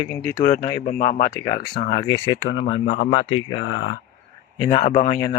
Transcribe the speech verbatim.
Hindi tulad ng ibang mga matik agis ng hagis. Ito naman mga kamatik, uh, inaabangan niya na